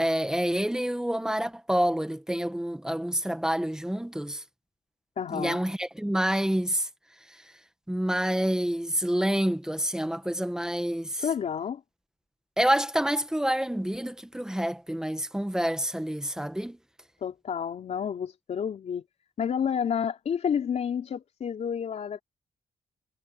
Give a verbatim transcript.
É, é ele e o Omar Apollo. Ele tem algum- alguns trabalhos juntos. E é um Aham. rap mais, mais lento, assim, é uma coisa Que mais. legal. Eu acho que tá mais pro R and B do que pro rap, mas conversa ali, sabe? Total. Não, eu vou super ouvir. Mas, Alana, infelizmente eu preciso ir lá